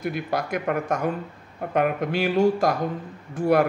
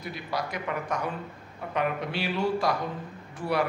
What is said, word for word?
itu dipakai pada tahun pada pemilu tahun dua